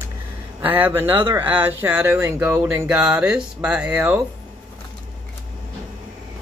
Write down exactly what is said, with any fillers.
I have another eyeshadow in Golden Goddess by e l f.